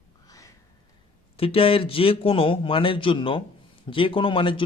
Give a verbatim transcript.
theta এর যে কোনো মানের জন্য যে কোনো মানের জন্য